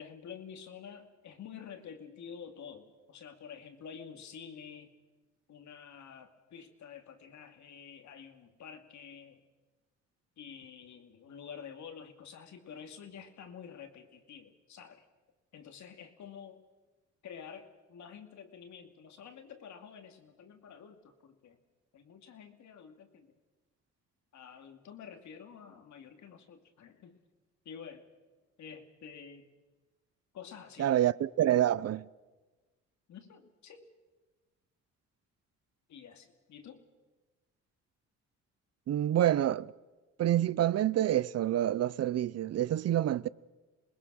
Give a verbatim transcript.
Por ejemplo, en mi zona es muy repetitivo todo. O sea, por ejemplo, hay un cine, una pista de patinaje, hay un parque y un lugar de bolos y cosas así, pero eso ya está muy repetitivo, ¿sabes? Entonces es como crear más entretenimiento, no solamente para jóvenes, sino también para adultos, porque hay mucha gente adulta que... A adultos me refiero a mayor que nosotros. Y bueno, este, cosas Claro, así. ya te edad, pues. Ujú, sí, y así. ¿Y tú? Mm, Bueno, principalmente eso, lo- los servicios. Eso sí lo mantengo.